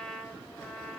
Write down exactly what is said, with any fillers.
(no speech)